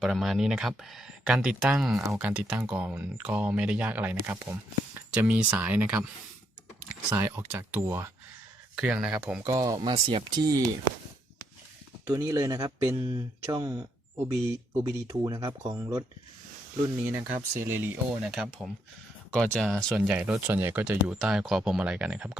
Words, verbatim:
ประมาณนี้นะครับการติดตั้งเอาการติดตั้งก่อนก็ไม่ได้ยากอะไรนะครับผมจะมีสายนะครับสายออกจากตัวเครื่องนะครับผมก็มาเสียบที่ตัวนี้เลยนะครับเป็นช่อง โอ บี โอ บี ดี ทู นะครับของรถรุ่นนี้นะครับ Celerio นะครับผมก็จะส่วนใหญ่รถส่วนใหญ่ก็จะอยู่ใต้คอพวงมาลัยกันนะครับ